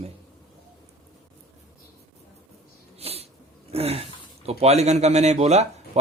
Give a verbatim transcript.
तो पॉलीगन का मैंने बोला